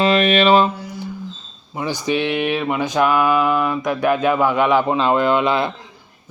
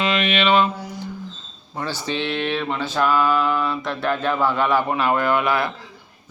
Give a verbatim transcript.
मनस्थिर मनशांत, त्या ज्या भागाला आपण अवयवाला